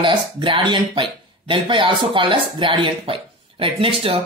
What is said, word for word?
as gradient pi. Del pi also called as gradient pi. Right. Next, uh,